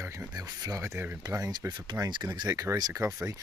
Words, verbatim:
argument they'll fly there in planes, but if a plane's going to take Carissa coffee,